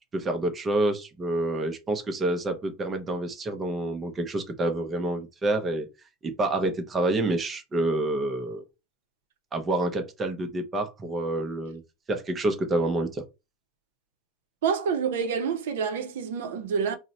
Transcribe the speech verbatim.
tu peux faire d'autres choses, tu peux et je pense que ça ça peut te permettre d'investir dans dans quelque chose que tu as vraiment envie de faire et et pas arrêter de travailler, mais ch heu, avoir un capital de départ pour, heu, le faire quelque chose que tu as vraiment envie de faire. Je pense que j'aurais également fait de l'investissement de l'in